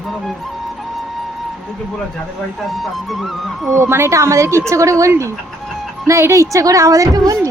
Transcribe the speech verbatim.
ও মানে এটা আমাদেরকে ইচ্ছা করে বললি না, এটা ইচ্ছা করে আমাদেরকে বললি?